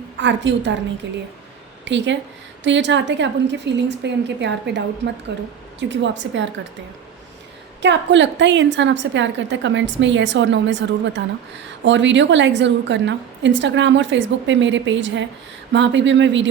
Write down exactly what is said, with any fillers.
आरती उतारने के लिए, ठीक है। तो ये चाहते हैं कि आप उनके फीलिंग्स पे, उनके प्यार पे डाउट मत करो, क्योंकि वो आपसे प्यार करते हैं। क्या आपको लगता है ये इंसान आपसे प्यार करता है? कमेंट्स में येस और नो में ज़रूर बताना, और वीडियो को लाइक ज़रूर करना। इंस्टाग्राम और फेसबुक पे मेरे पेज है, वहाँ पे भी मैं वीडियो